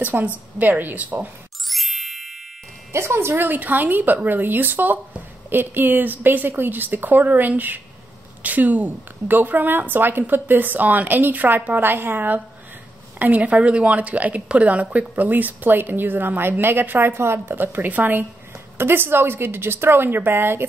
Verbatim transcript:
This one's very useful. This one's really tiny, but really useful. It is basically just a quarter inch to GoPro mount, so I can put this on any tripod I have. I mean, if I really wanted to, I could put it on a quick release plate and use it on my mega tripod. That looked pretty funny. But this is always good to just throw in your bag. It's